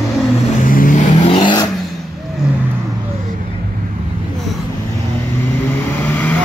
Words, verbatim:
(no speech)